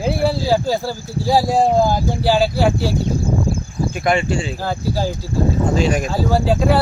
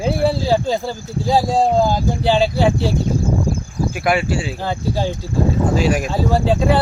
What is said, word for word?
ಬೆಳಿಗ್ಗೆ ಏನ್ರಿ ಅಷ್ಟು ಹೆಸರು ಬಿತ್ತಿದ್ರಿ ಅಲ್ಲಿ ಅಲ್ಲಿ ಒಂದು ಎರಡು ಎಕರೆ ಹತ್ತಿ ಹಾಕಿದ್ರಿ ಹತ್ತಿ ಕಾಳು ಇಟ್ಟಿದ್ರಿ ಹತ್ತಿ ಕಾಳು ಇಟ್ಟಿದ್ರಿ ಅದು ಇದಾಗೈತಿ ಅಲ್ಲಿ ಒಂದು ಎಕರೆ